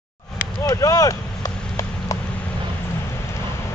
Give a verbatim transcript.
Come on, Josh!